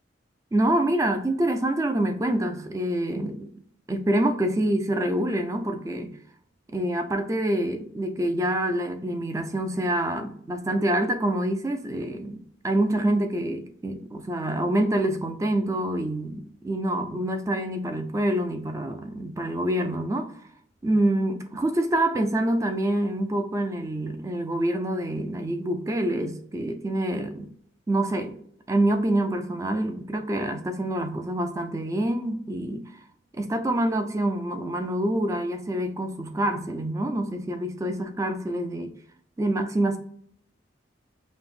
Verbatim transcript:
No, mira, qué interesante lo que me cuentas. Eh, esperemos que sí se regule, ¿no? Porque eh, aparte de, de que ya la, la inmigración sea bastante alta, como dices, eh, hay mucha gente que, que, o sea, aumenta el descontento y, y no, no está bien ni para el pueblo ni para, para el gobierno, ¿no? Mm, justo estaba pensando también un poco en el, en el gobierno de Nayib Bukele, es que tiene, no sé. En mi opinión personal, creo que está haciendo las cosas bastante bien y está tomando acción ma- mano dura, ya se ve con sus cárceles, ¿no? No sé si has visto esas cárceles de, de máximas